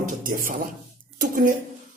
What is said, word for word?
dia fala tokony